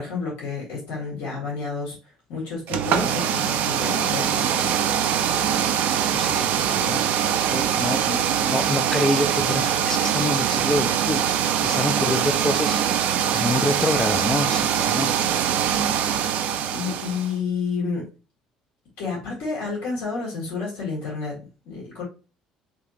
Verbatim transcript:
por ejemplo, que están ya baneados muchos tipos. No, no, no creí que fuera, es que estamos en el siglo veintiuno, están ocurriendo cosas muy retrógradas, ¿no? Y, y que aparte ha alcanzado la censura hasta el internet.